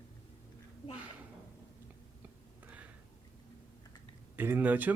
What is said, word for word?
Elinle açamıyor